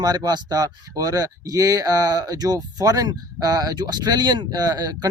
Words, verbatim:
हमारे पास था। और ये जो फॉरेन जो ऑस्ट्रेलियन